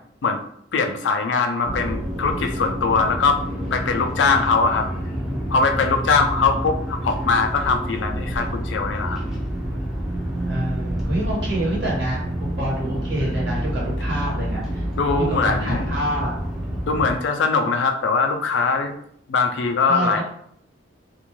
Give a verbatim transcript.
เหมือนเปลี่ยนสายงานมาเป็นธุรกิจส่วนตัวแล้วก็ไปเป็นลูกจ้างเขาครับพอไปเป็นลูกจ้างเขาปุ๊บออกมาก็ทำฟรีแลนซ์ในค่ายคุณเชลนี่แหละครับเออเฮ้ยโอเคเฮ้ยแต่นะคุณปอดูโอเคเลยนะดูกับรูปภาพเลยนะดูเหมือนถ่ายภาพดูเหมือนจะสนุกนะครับแต่ว่าลูกค้าบางทีก็